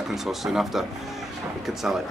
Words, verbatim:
So soon after we could sell it.